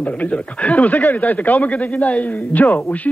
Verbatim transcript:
だからいいじゃないか。でも世界に対して顔向けできない。じゃあおし